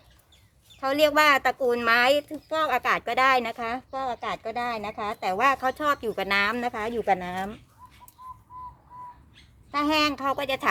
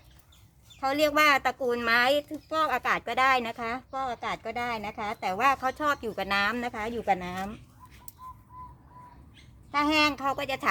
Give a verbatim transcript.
เขาเรียกว่าตระกูลไม้ฟอกอากาศก็ได้นะคะฟอกอากาศก็ได้นะคะแต่ว่าเขาชอบอยู่กับน้ำนะคะอยู่กับน้ำถ้าแห้งเขาก็จะ